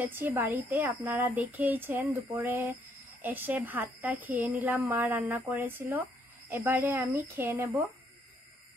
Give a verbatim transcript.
এসেছি বাড়িতে, আপনারা দেখেইছেন দুপুরে এসে ভাতটা খেয়ে নিলাম, মা রান্না করেছিল। এবারে আমি খেয়ে নেব।